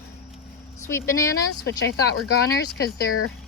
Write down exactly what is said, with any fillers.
sweet bananas, which I thought were goners because they're